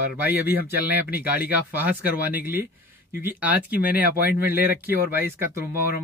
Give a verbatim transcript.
और भाई अभी हम चल रहे हैं अपनी गाड़ी का फहस करवाने के लिए, क्योंकि आज की मैंने अपॉइंटमेंट ले रखी है और भाई इसका तुरुम्बा और